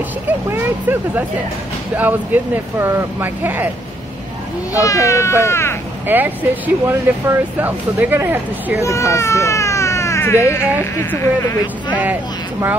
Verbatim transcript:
She can wear it too, because I said I was getting it for my cat. Yeah. Okay, but Ash said she wanted it for herself, so they're going to have to share the costume. Today, Ash gets to wear the witch's hat. Tomorrow,